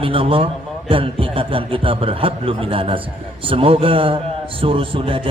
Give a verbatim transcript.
minallah dan tingkatkan kita berhablum minanas. Semoga suruh sudah